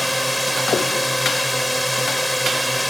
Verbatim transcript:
(no speech)